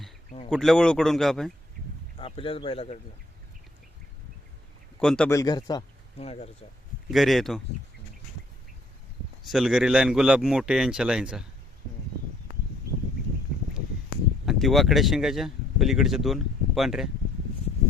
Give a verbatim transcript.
कुठल्या वळूकडून का आपण आपल्याच बैलाकडनं. कोणता बैल? घरचा? घरचा. घरी येतो सलगरी लाईन गुलाब मोठे यांच्या लाईनचा. आणि ती वाकड्या शेंगाच्या पलीकडच्या दोन पांढऱ्या